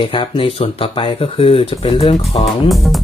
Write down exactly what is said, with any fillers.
ครับในส่วนต่อไปก็คือจะเป็นเรื่องของ